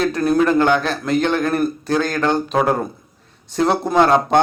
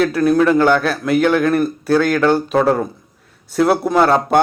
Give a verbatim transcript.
எட்டு நிமிடங்களாக மெய்யழகனின் திரையிடல் தொடரும். சிவகுமார் அப்பா